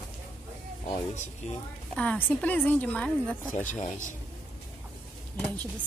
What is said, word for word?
Ó, esse aqui. Ah, simplesinho demais. Sete reais. Gente do